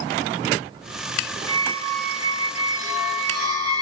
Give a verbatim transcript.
(no speech)